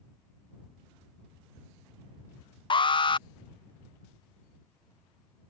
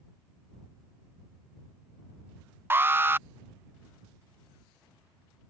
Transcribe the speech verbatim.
(no speech)